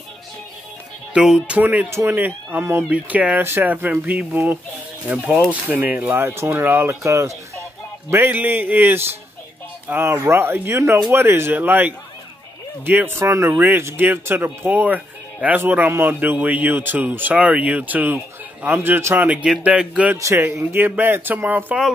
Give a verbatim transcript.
Through twenty twenty, I'm going to be cash apping people and posting it like twenty dollars because basically it's, uh, you know, what is it? Like, get from the rich, give to the poor. That's what I'm going to do with YouTube. Sorry, YouTube. I'm just trying to get that good check and get back to my followers.